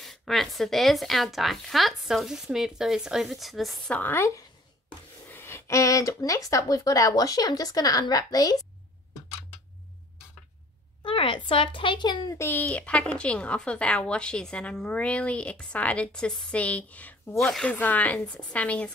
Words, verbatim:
Alright, so there's our die cuts. So I'll just move those over to the side. And next up, we've got our washi. I'm just going to unwrap these. Alright, so I've taken the packaging off of our washies and I'm really excited to see what designs Sammy has